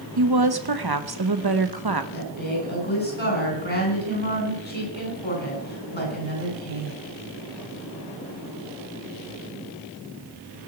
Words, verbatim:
He was perhaps of a better clap. That big, ugly scar branded him on cheek and forehead like another king.